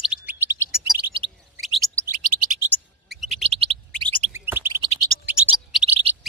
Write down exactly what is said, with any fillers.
(no speech)